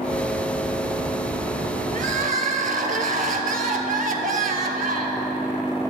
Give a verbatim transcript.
(no speech)